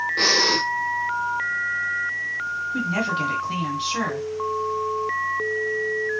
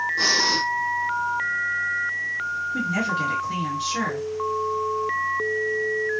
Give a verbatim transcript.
We'd never get it clean, I'm sure.